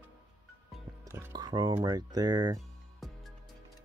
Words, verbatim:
Got chrome right there.